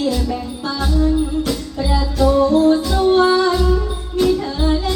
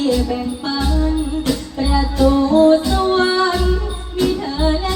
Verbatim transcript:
แบ่งปันประตูสวรรค์มีเธอและ